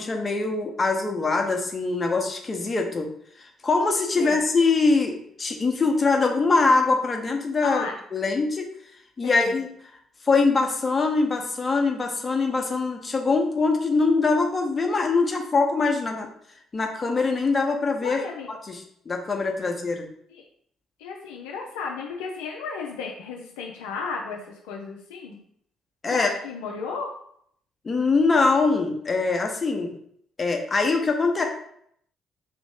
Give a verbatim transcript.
meio azulada, assim, um negócio esquisito. Como se tivesse infiltrado alguma água para dentro da lente, e aí foi embaçando, embaçando, embaçando, embaçando. Chegou um ponto que não dava para ver mais, não tinha foco mais na, na câmera e nem dava para ver as fotos da câmera traseira. E, e assim, engraçado, né? Porque assim, ele não é resistente, resistente à água, essas coisas assim? É. Que molhou? Não, é assim, é, aí o que acontece?